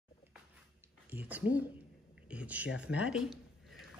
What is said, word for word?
It's me. It's Chef Maddie.